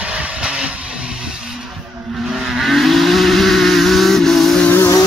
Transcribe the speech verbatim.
(no speech)